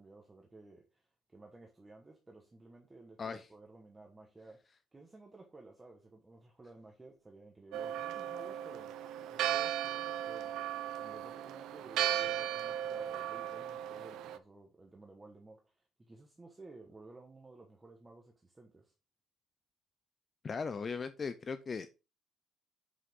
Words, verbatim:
a saber que, que maten estudiantes, pero simplemente el hecho de Ay, poder dominar magia, quizás en otra escuela, ¿sabes? En otra escuela de magia sería increíble. No sé si sabes, pero hay otras escuelas que independientemente sería una época, hay, hay una historia que pasó el tema de Voldemort, y quizás, no sé, volver a uno de los mejores magos existentes. claro, obviamente creo que